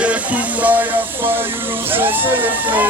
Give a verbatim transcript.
Ekumbaya Fire,